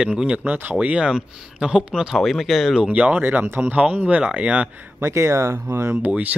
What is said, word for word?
trình của Nhật nó thổi, nó hút, nó thổi mấy cái luồng gió để làm thông thoáng với lại mấy cái bụi